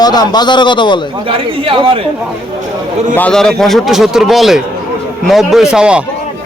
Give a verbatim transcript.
দাম বাজারে কত বলে? বাজারে পঁয়ষট্টি সত্তর বলে, নব্বই চাওয়া।